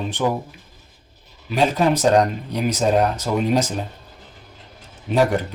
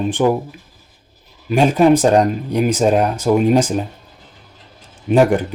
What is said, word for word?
ሰው መልካም ስራን የሚሰራ ሰውን ይመስላል። ነገር